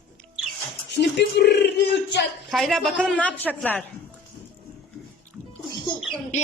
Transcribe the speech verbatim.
Şimdi bir vurur uçacak. Kayra bakalım ne yapacaklar.